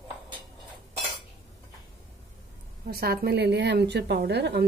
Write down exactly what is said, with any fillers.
और साथ में ले लिया है अमचूर पाउडर।